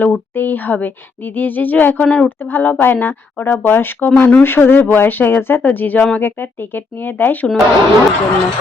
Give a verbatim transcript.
উঠতেই হবে। দিদি জিজু এখন আর উঠতে ভালো পায় না, ওরা বয়স্ক মানুষ, ওদের বয়স হয়ে গেছে। তো জিজু আমাকে একটা টিকিট নিয়ে দেয় সুনু কাকিমার জন্য।